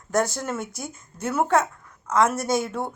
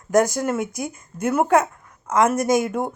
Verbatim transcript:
దర్శనమిచ్చి ద్విముఖ ఆంజనేయుడు